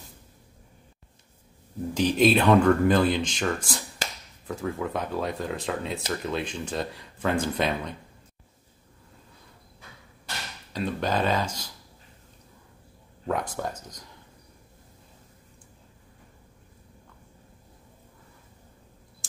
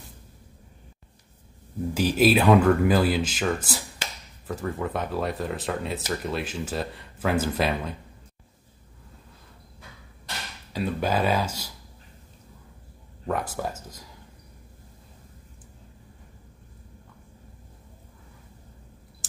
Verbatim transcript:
the eight hundred million shirts for three forty-five to Life that are starting to hit circulation to friends and family. And the badass rocks glasses.